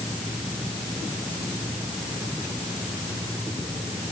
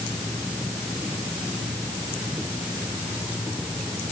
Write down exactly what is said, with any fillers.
(no speech)